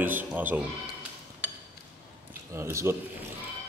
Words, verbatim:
is also uh, is good.